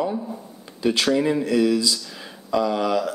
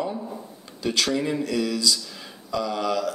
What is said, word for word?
The training is uh,